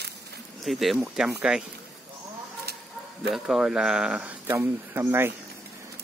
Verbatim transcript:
thí điểm một trăm cây để coi là trong năm nay